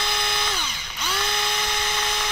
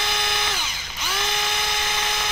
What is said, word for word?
(no speech)